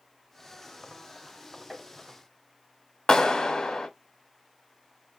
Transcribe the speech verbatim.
(no speech)